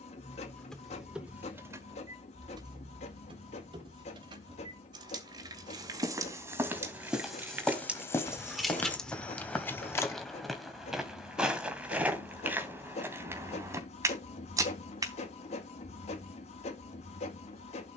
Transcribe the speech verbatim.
(no speech)